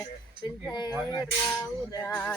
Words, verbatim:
เป็นแผลร้าวราน